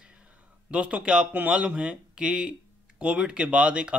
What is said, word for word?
दोस्तों, क्या आपको मालूम है कि कोविड के बाद एक